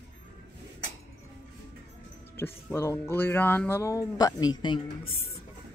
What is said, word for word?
Just little glued on little buttony things.